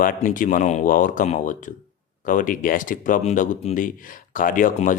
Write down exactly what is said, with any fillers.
వాటి నుంచి మనం ఓవర్కమ్ అవ్వచ్చు. కాబట్టి గ్యాస్ట్రిక్ ప్రాబ్లం తగ్గుతుంది. కార్డియాక్